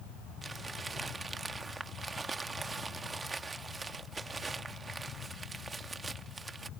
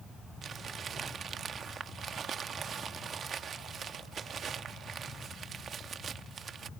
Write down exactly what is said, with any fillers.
(no speech)